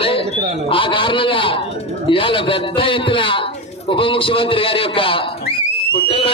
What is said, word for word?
ఆ కారణంగా ఇవాళ పెద్ద ఎత్తున ఉప ముఖ్యమంత్రి గారి యొక్క పుట్టిన